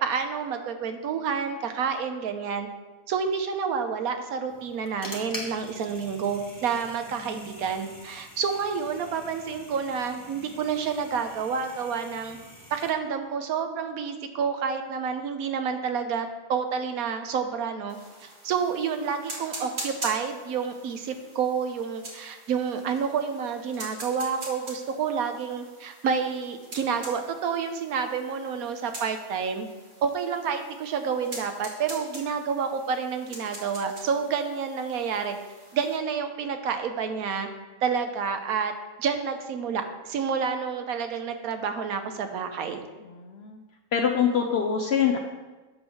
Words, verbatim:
paano magkukuwentuhan, kakain, ganyan. So hindi siya nawawala sa rutina namin ng isang linggo na magkakaibigan. So ngayon napapansin ko na hindi ko na siya nagagawa gawa ng pakiramdam ko sobrang busy ko kahit naman hindi naman talaga totally na sobra 'no. So yun, lagi kong occupied yung isip ko, yung yung ano ko, yung mga ginagawa ko, gusto ko laging may ginagawa. Totoo yung sinabi mo 'no 'no, sa part-time. Okey lang kahit di ko siya gawin dapat, pero ginagawa ko pa rin ng ginagawa. So ganyan nangyayari. Ganyan na yung pinagkaiba niya talaga at diyan nagsimula. Simula nung talagang nagtrabaho na ako sa bahay. Hmm. Pero kung tutuusin,